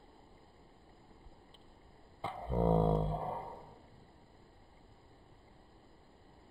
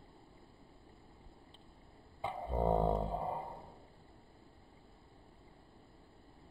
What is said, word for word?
Oh.